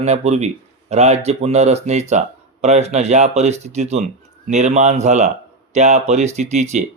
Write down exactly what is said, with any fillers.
करण्यापूर्वी राज्य पुनर्रचनेचा प्रश्न ज्या परिस्थितीतून निर्माण झाला त्या परिस्थितीचे